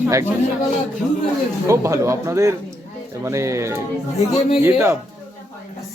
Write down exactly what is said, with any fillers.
একদম খুব ভালো আপনাদের মানে এটা